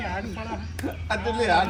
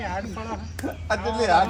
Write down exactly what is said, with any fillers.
હાડી પડા આ તો લે હાડી